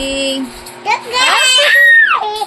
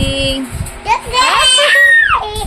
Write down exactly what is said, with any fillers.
Good night.